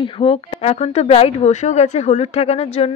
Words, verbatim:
হোক। এখন তো ব্রাইড বসেও গেছে হলুদ ঠেকানোর জন্য।